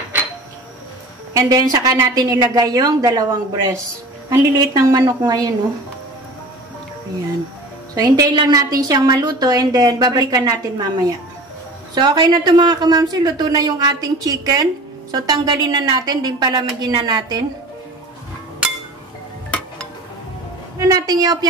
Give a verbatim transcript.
And then, saka natin ilagay yung dalawang breast. Ang liliit ng manok ngayon, oh. Ayan. So, hintayin lang natin siyang maluto and then, babalikan natin mamaya. So, okay na ito mga kamamsi. Luto na yung ating chicken. So, tanggalin na natin. Din palamigin na natin. Na natin i-off